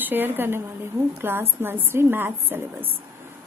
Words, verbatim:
Share करने वाली हूँ क्लास नर्सरी मैथ सिलेबस।